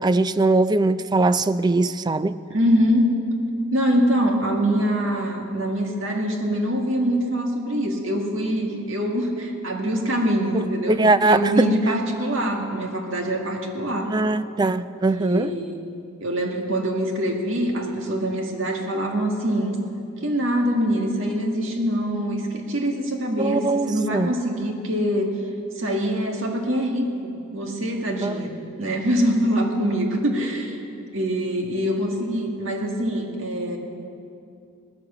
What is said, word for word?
a gente não ouve muito falar sobre isso, sabe? Uhum. Não, então, a minha, na minha cidade a gente também não ouvia muito falar sobre isso. Eu fui, eu abri os caminhos, entendeu? Foi Porque a... eu vim de particular, minha faculdade era particular. Ah, tá. Aham. E eu lembro que quando eu me inscrevi, as pessoas da minha cidade falavam assim: que nada, menina, isso aí não existe não. Esque- Tira isso da sua cabeça, você não vai Nossa. conseguir, porque isso aí é só para quem é rico. Você, Ah, tadinha, né? A pessoa falava comigo. E, e eu consegui. Mas assim,